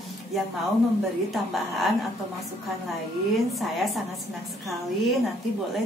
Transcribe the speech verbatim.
yang mau memberi tambahan atau masukan lain, saya sangat senang sekali. Nanti boleh